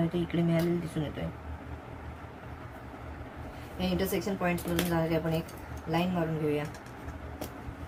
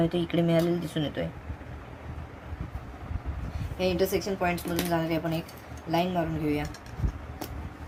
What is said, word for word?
इकडे मिळालेला दिसून येतोय. या इंटरसेक्शन पॉईंट्समधून जाणारी आपण एक लाईन मारून घेऊया.